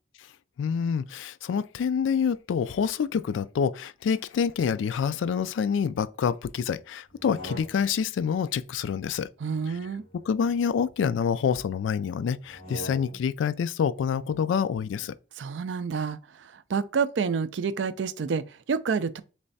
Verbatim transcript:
うーん、その点で言うと、放送局だと定期点検やリハーサルの際にバックアップ機材、あとは切り替えシステムをチェックするんです。うーん。特番や大きな生放送の前にはね、実際に切り替えテストを行うことが多いです。そうなんだ。バックアップへの切り替えテストでよくあると